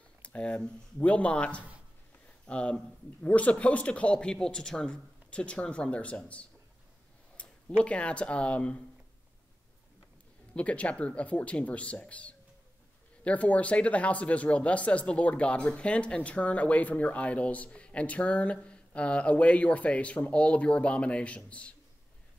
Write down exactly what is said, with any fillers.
um, will not, um, we're supposed to call people to turn, to turn from their sins. Look at, um, look at chapter fourteen, verse six. Therefore, say to the house of Israel, thus says the Lord God, repent and turn away from your idols, and turn uh, away your face from all of your abominations.